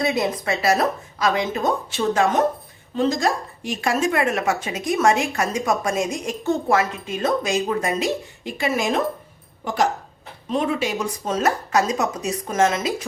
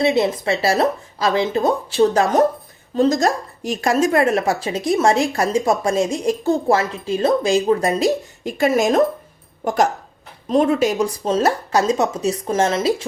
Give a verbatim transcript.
Ingredients పెట్టాను, అవేంటివో చూద్దాము. ముందుగా ఈ కందిపేడల పచ్చడికి మరీ కందిపప్పు అనేది ఎక్కువ క్వాంటిటీలో వేయకూడదండి. ఇక్కడ నేను ఒక మూడు టేబుల్ స్పూన్ల కందిపప్పు తీసుకున్నానండి.